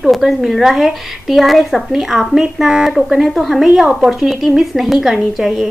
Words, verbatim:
Token मिल रहा है। T R x अपने आप में इतना टोकन है, तो हमें यह अपॉर्चुनिटी मिस नहीं करनी चाहिए।